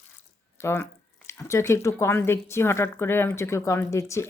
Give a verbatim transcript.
তো চোখে একটু কম দেখছি, হঠাৎ করে আমি চোখে কম দেখছি।